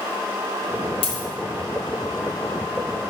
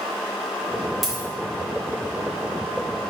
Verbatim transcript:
(no speech)